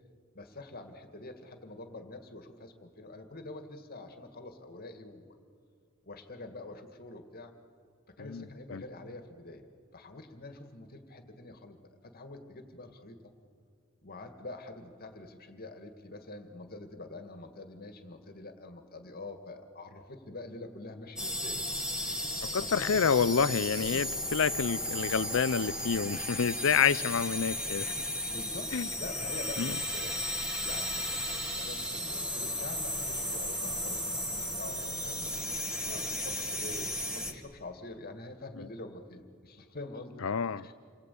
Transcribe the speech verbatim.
بس أخلع من الحتّة ديّة لحد ما أدبّر نَفْسي وأشوف هاسكن فين، أنا كل دوّة لسه عشان أخلّص أوراقي و واشتغل بقى واشوف شغل وبتاع، فكان إمم، السكن هيبقى إمم. غالي عليّا في البداية، فحاولت إن أنا أشوف موتيل في حتّة تانية خالص بقى، فاتعوّدت جِبت بقى الخريطة وقعدت بقى أحدد بتاعة الreception دي قالت لي مثلًا المنطقة دي تبعد عنها، المنطقة دي ماشي، المنطقة دي لأ، المنطقة دي آه، فعرّفتني بقى الليلة كلّها ماشية إزاي. كتّر خيرها والله، يعني هي طلعت ال الغلبانة اللي فيهم إزاي عايشة معاهم هناك كده؟ بالضبط، لأ ما هي بقى إمم. كانت يعني مدام في الشغل بتاعي ما حدّش ييجي يقعد معاها خالص وما حدّش يدعوة بالكلام ده كلّه، ما بتشربش سجاير، ما بتشربش عصير، يعني هي فاهمة الليلة وما فيها، أنت فاهم قصدي؟ آه.